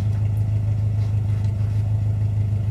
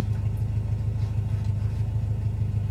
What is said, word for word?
(no speech)